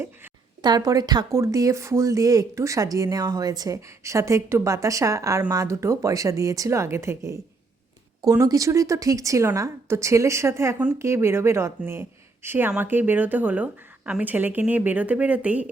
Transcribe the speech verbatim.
তারপরে ঠাকুর দিয়ে ফুল দিয়ে একটু সাজিয়ে নেওয়া হয়েছে, সাথে একটু বাতাসা আর মা দুটো পয়সা দিয়েছিল আগে থেকেই। কোনো কিছুরই তো ঠিক ছিল না, তো ছেলের সাথে এখন কে বেরোবে রথ নিয়ে, সে আমাকেই বেরোতে হলো। আমি ছেলেকে নিয়ে বেরোতে বেরোতেই